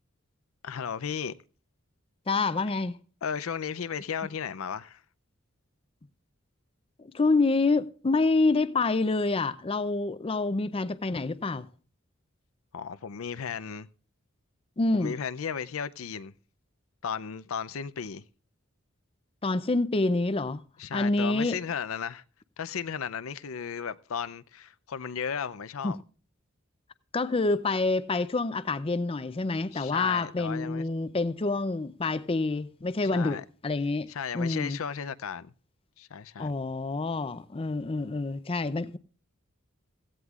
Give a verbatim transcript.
ฮัลโหลพี่จ้าว่าไงเออช่วงนี้พี่ไปเที่ยวที่ไหนมาวะช่วงนี้ไม่ได้ไปเลยอ่ะเราเรามีแผนจะไปไหนหรือเปล่าอ๋อผมมีแผนอืมผมมีแผนที่จะไปเที่ยวจีนตอนตอนสิ้นปีตอนสิ้นปีนี้เหรอใช่อันนี้ แต่ว่าไม่สิ้นขนาดนั้นนะถ้าสิ้นขนาดนั้นนี่คือแบบตอนคนมันเยอะอะผมไม่ชอบ ก็คือไปไปช่วงอากาศเย็นหน่อยใช่ไหมแต่ใช่ว่าเป็นแต่ว่ายังไม่เป็นช่วงปลายปีไม่ใช่วันใช่หยุดอะไรอย่างนี้ใช่ยังไม่อืมใช่ช่วงเทศกาลใช่ใช่อ๋อเออเออเออใช่มัน